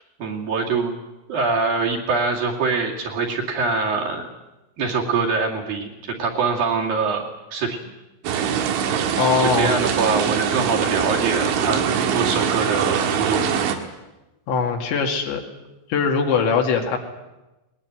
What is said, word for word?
嗯，我就呃一般是会只会去看那首歌的 M V，就它官方的视频。就这样的哦，话，我能更好的了解他做这首歌的工作。嗯，确实，就是如果了解他。